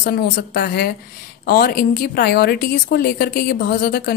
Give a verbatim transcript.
हो सकता है और इनकी प्रायोरिटीज को लेकर के ये बहुत ज्यादा